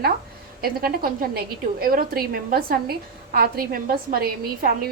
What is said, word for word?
ఎందుకంటే కొంచెం నెగిటివ్ ఎవరో త్రీ మెంబర్స్ అండి. ఆ త్రీ మెంబర్స్ మరి మీ ఫ్యామిలీ